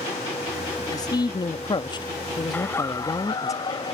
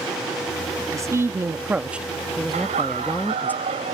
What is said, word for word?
As he, being approached, he was met by a young and